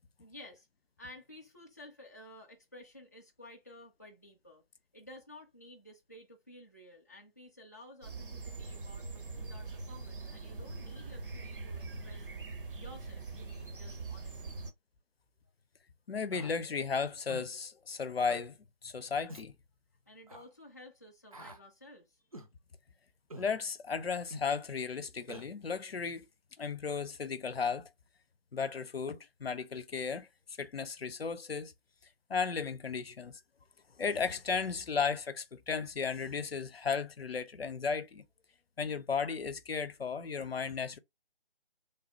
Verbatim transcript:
Yes, and peaceful self uh, expression is quieter but deeper. It does not need display to feel real, and peace allows authenticity without, per- without performance, and you don't need a screen to express yourself, you need just honesty. Maybe luxury helps us survive society. And it also helps us survive ourselves. Let's address health realistically. Luxury improves physical health, better food, medical care, fitness resources, and living conditions. It extends life expectancy and reduces health related anxiety. When your body is cared for, your mind naturally